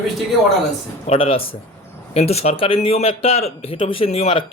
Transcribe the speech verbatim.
Office থেকে order আছে order আছে কিন্তু সরকারের নিয়ম একটা আর হেড অফিসের নিয়ম আরেকটা।